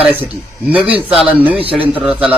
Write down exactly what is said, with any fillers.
करायसाठी नवीन चाला, नवीन षडयंत्र रचायला